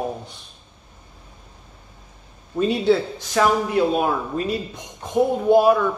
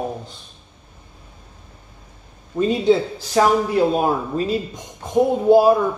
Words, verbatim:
walls. We need to sound the alarm. We need cold water